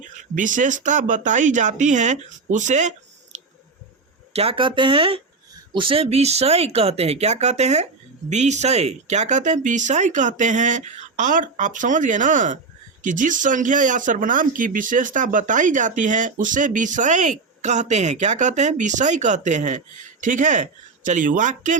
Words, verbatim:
विशेषता बताई जाती है उसे क्या कहते हैं? उसे विषय कहते हैं। क्या कहते हैं? विषय। क्या कहते हैं? विषय कहते हैं। और आप समझ गए ना कि जिस संज्ञा या सर्वनाम की विशेषता बताई जाती है उसे विषय कहते हैं। क्या कहते हैं? विषय कहते हैं। ठीक है, चलिए वाक्य